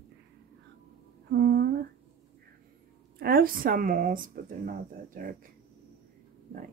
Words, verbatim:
Uh, I have some moles, but they're not that dark. Night.